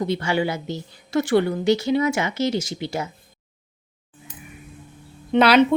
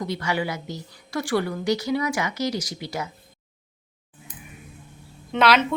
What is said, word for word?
খুবই ভালো লাগবে। তো চলুন দেখে নেওয়া যাক এই রেসিপিটা। নানপুরি